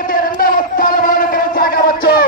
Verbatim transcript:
రెండవ స్థానంలో కొనసాగవచ్చు.